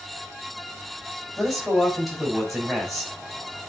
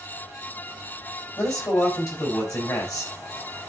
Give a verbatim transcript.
Let us go off into the woods and rest.